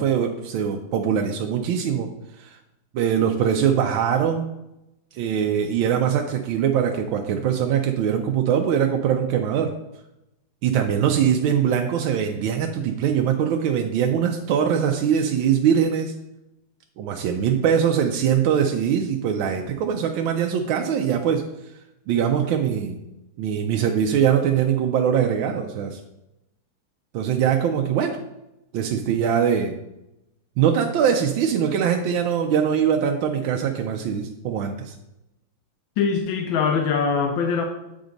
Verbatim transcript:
fue, se popularizó muchísimo. Eh, los precios bajaron eh, y era más asequible para que cualquier persona que tuviera un computador pudiera comprar un quemador. Y también los C Ds en blanco se vendían a tutiplén. Yo me acuerdo que vendían unas torres así de C Ds vírgenes, como a cien mil pesos el ciento de C Ds, y pues la gente comenzó a quemar ya en su casa y ya pues, digamos que mi, mi, mi servicio ya no tenía ningún valor agregado. O sea, entonces ya como que bueno, desistí ya de, no tanto desistí, sino que la gente ya no, ya no iba tanto a mi casa a quemar C Ds como antes. Sí, sí, claro, ya pues era